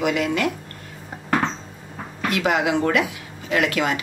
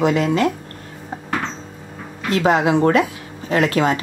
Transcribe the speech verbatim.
അതുപോലെ തന്നെ ഈ ഭാഗം കൂടെ ഇളക്കി മാറ്റും.